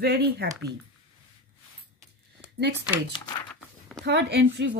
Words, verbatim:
Very happy. Next page. Third entry